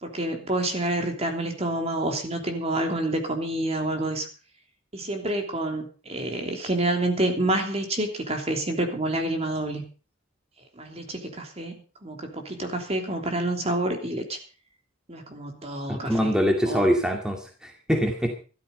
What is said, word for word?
porque puede llegar a irritarme el estómago o si no tengo algo de comida o algo de eso. Y siempre con eh, generalmente más leche que café, siempre como lágrima doble. Eh, más leche que café, como que poquito café como para darle un sabor y leche. No es como todo café. Tomando leche o saborizada entonces.